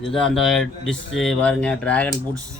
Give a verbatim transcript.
இதுதான் அந்த டிஷ் பாருங்க, டிராகன் ஃப்ரூட்ஸ்